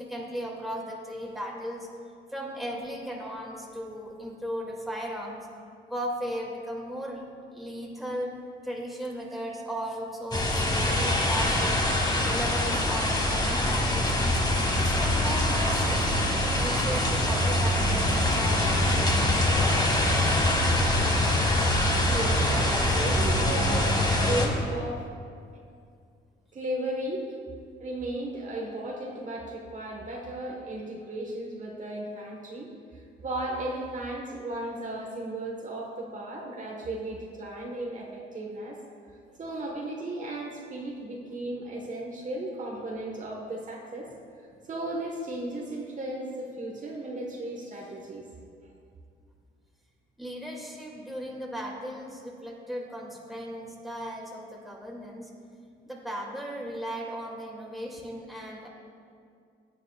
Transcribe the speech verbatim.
significantly across the three battles, from early cannons to improved firearms. Warfare become more lethal. Traditional methods also gain faster relevance on modern battlefields. Technology reshapes how battles are Yes, but the role of Slavery remained important but required better integrations with the infantry. War elephants, once uh, symbols of the power, gradually declined in effectiveness. So, mobility and speed became essential components of the success. So, these changes influence the future military strategies. Leadership during the battles reflected constrained styles of the governance. The Babur relied on the innovation and